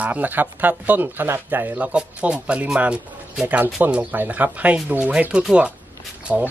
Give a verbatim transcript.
สามนะครับถ้าต้นขนาดใหญ่เราก็เพิ่มปริมาณในการพ่นลงไปนะครับให้ดูให้ทั่วๆของ